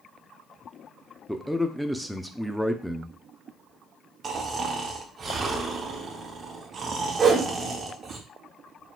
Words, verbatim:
So out of innocence, we ripen.